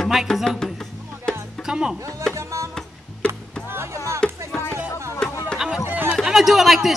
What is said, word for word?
The mic is open. Come on. I'm gonna do it like this.